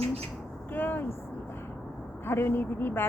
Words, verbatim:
깨어 있습니다. 다른 이들이 말